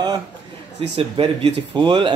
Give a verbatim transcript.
Uh, this is very beautiful.